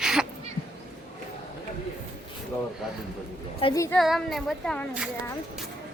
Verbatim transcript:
હજી તો તમને બતાવવાનું છે આમ